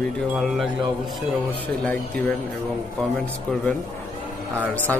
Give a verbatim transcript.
video ভালো লাগলে অবশ্যই অবশ্যই লাইক দিবেন এবং কমেন্টস করবেন আর